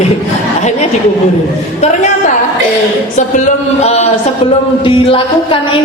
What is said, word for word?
Akhirnya dikuburin. Ternyata sebelum uh, sebelum dilakukan ini